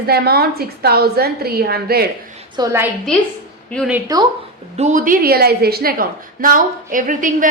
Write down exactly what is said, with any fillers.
the amount six thousand three hundred. So like this you need to do the realization account. Now everything